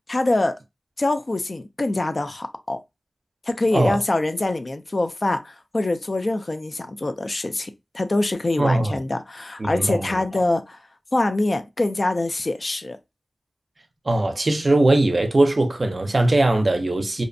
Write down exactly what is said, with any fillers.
它的交互性更加的好，它可以让哦小人在里面做饭，或者做任何你想做的事情，它都是可以完成哦，的，而明且白明白。它的画面更加的写实。哦，其实我以为多数可能像这样的游戏。